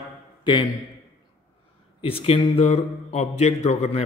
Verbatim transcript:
ten, इसके अंदर object draw करना है